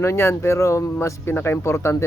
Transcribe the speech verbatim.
ano niyan, pero mas pinaka-importante